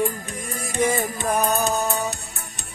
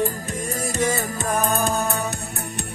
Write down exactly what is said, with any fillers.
人啊